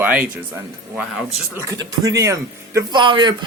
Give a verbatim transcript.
for ages, and wow, just look at the premium, the Vario